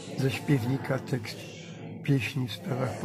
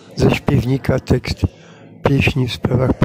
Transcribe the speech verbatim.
ze śpiewnika tekst pieśni w sprawach